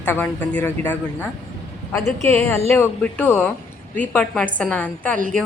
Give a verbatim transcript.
ತಗೊಂಡು ಬಂದಿರೋ ಗಿಡಗಳನ್ನ. ಅದಕ್ಕೆ ಅಲ್ಲೇ ಹೋಗ್ಬಿಟ್ಟು ರೀಪಾಟ್ ಮಾಡ್ಸೋಣ ಅಂತ ಅಲ್ಲಿಗೆ